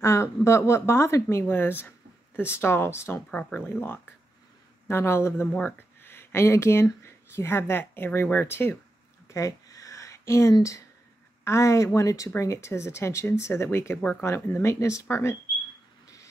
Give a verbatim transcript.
Uh, but what bothered me was the stalls don't properly lock. Not all of them work. And again, you have that everywhere too. Okay. And I wanted to bring it to his attention so that we could work on it in the maintenance department.